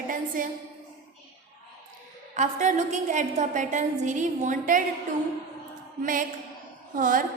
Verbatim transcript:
patterns है. After looking at the pattern, Ziri wanted to make her